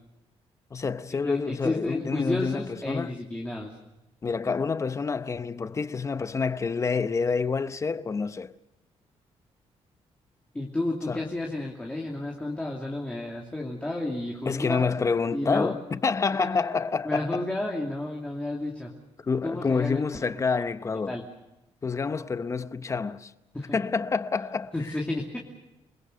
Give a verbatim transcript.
O sea, te estoy hablando, o sea, de Existen de una de una juiciosos e persona. indisciplinados. Mira, acá, una persona que mi portista es una persona que le, le da igual ser o no ser, ¿Y tú, tú qué ¿sabes? hacías en el colegio? No me has contado, solo me has preguntado y Es que no me has juzgado y preguntado. no, me has juzgado y no, no me has dicho. Co- ¿Cómo Como sería en el decimos colegio? acá en ¿Qué Ecuador, tal? juzgamos pero no escuchamos. Sí.